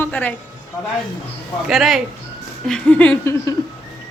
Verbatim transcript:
કરાય કરાય